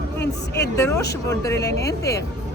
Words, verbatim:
Hence, it the Roche voor de Niente.